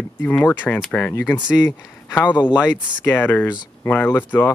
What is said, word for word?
even more transparent. You can see how the light scatters when I lift it off